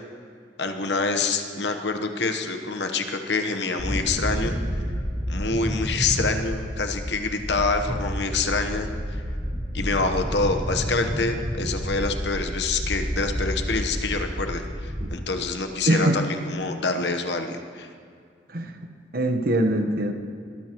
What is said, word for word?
Alguna vez me acuerdo que estuve con una chica que gemía muy extraño, muy muy extraño, casi que gritaba de forma muy extraña y me bajó todo. Básicamente esa fue de las peores veces que, de las peores experiencias que yo recuerde. Entonces no quisiera también como darle eso a alguien. Entiendo, entiendo.